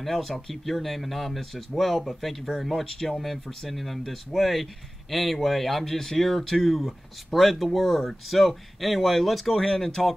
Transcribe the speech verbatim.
else. I'll keep your name anonymous as well, but thank you very much, gentlemen, for sending them this way. Anyway, I'm just here to spread the word. So anyway, let's go ahead and talk